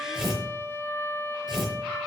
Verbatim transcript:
(no speech)